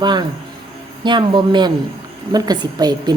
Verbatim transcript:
ว่างย่ำบ่แม่นมันก็สิไปเป็น